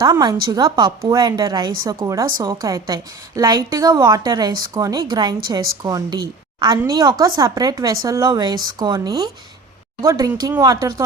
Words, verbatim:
మంచిగా పప్పు and rice కూడా సోక్ అవుతాయి. లైట్గా వాటర్ వేసుకొని గ్రైండ్ చేసుకోండి. అన్నీ ఒక సపరేట్ వెసల్లో వేసుకొని డ్రింకింగ్ వాటర్తో